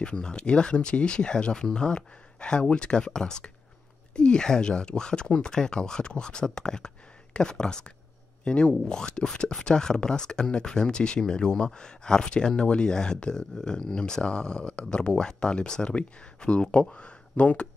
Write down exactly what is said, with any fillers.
في النهار. الا خدمتي غير شي حاجه في النهار حاول تكافئ راسك، اي حاجه واخا تكون دقيقه واخا تكون خمسة دقائق كافئ راسك، يعني وافتخر براسك انك فهمتي شي معلومه. عرفتي ان ولي عهد النمسا ضربوا واحد الطالب صربي في اللقو، دونك